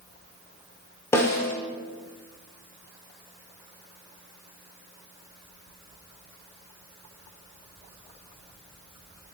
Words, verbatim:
(no speech)